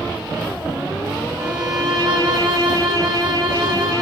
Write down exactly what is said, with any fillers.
(no speech)